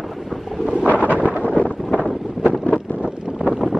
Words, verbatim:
(no speech)